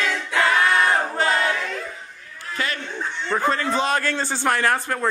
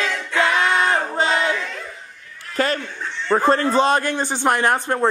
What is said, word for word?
Okay, we're quitting vlogging. This is my announcement. We're